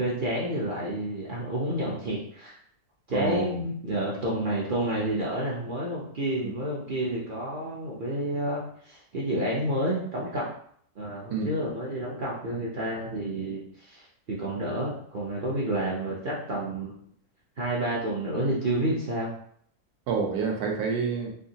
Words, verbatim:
chán thì lại ăn uống nhậu nhẹt, chán Ồ. ờ, tuần này tuần này thì đỡ nè, mới hôm kia mới hôm kia thì có một cái ờ, cái dự án mới đóng cọc. Ờ, hôm trước Ừ. là mới đi đóng cọc cho người ta thì thì còn đỡ, còn này có việc làm mà chắc tầm hai ba tuần nữa thì chưa biết sao. Ồ, vậy là phải phải